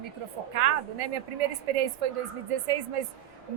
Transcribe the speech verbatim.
microfocado, né? Minha primeira experiência foi em dois mil e dezesseis, mas